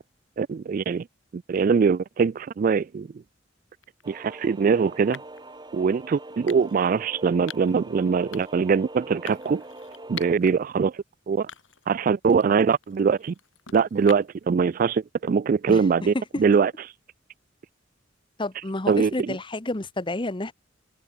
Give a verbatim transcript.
يعني البني ادم بيبقى محتاج فاهمة يخفي دماغه كده. وانتوا بتبقوا معرفش لما لما لما لما الجنة بتركبكم بيبقى خلاص هو عارفه هو انا عايز اعرف دلوقتي، لا دلوقتي، طب ما ينفعش، طب ممكن نتكلم بعدين دلوقتي. طب ما هو طب افرض الحاجة مستدعية ان